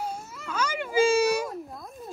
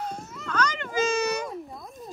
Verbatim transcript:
Harbi.